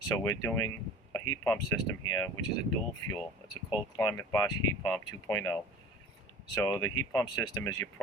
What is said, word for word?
So we're doing a heat pump system here, which is a dual fuel. It's a cold climate Bosch heat pump two point oh. So the heat pump system is your